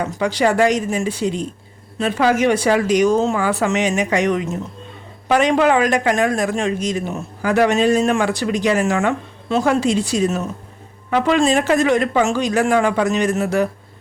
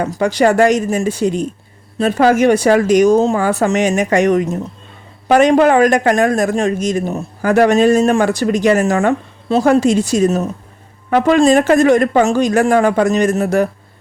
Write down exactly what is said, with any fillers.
പക്ഷെ അതായിരുന്നു എൻ്റെ ശരി. നിർഭാഗ്യവശാൽ ദൈവവും ആ സമയം എന്നെ കൈ ഒഴിഞ്ഞു. പറയുമ്പോൾ അവളുടെ കണ്ണുകൾ നിറഞ്ഞൊഴുകിയിരുന്നു. അത് അവനിൽ നിന്ന് മറച്ചു പിടിക്കാൻ എന്നോണം മുഖം തിരിച്ചിരുന്നു. അപ്പോൾ നിനക്കതിൽ ഒരു പങ്കും ഇല്ലെന്നാണോ പറഞ്ഞു വരുന്നത്?